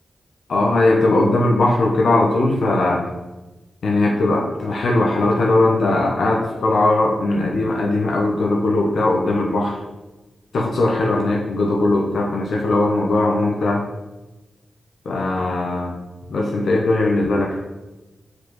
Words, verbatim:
اه هي بتبقى قدام البحر وكده على طول، ف يعني هي بتبقى بتبقى حلوة، حلاوتها لو انت قاعد في قلعة من قديمة قديمة أوي، الجو ده كله وبتاع قدام البحر، تاخد صور حلوة هناك والجو ده كله وبتاع، فأنا شايف اللي هو الموضوع ممتع. ف بس انت ايه الدنيا بالنسبة لك؟